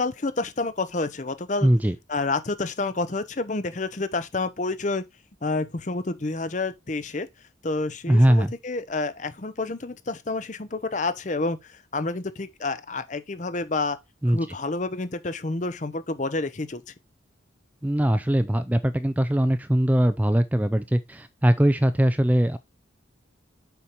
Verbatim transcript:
কালকেও তার সাথে আমার কথা হয়েছে। গতকাল উম জি। আ রাতেও তার সাথে আমার কথা হয়েছে এবং দেখা যাচ্ছে যে তার সাথে আমার পরিচয় আ খুব সম্ভবত দুই হাজার তেইশ এ। তো সেই হ্যাঁ, সময় হ্যাঁ। থেকে আ এখন পর্যন্ত কিন্তু তার সাথে আমার সেই সম্পর্কটা আছে এবং আমরা কিন্তু ঠিক আ আ একইভাবে বা উম খুব জি। ভালোভাবে কিন্তু একটা সুন্দর সম্পর্ক বজায় রেখেই চলছি। না আসলে ভা ব্যাপারটা কিন্তু আসলে অনেক সুন্দর আর ভালো একটা ব্যাপার যে একই সাথে আসলে